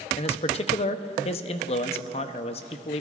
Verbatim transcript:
In this particular, his influence upon her was equally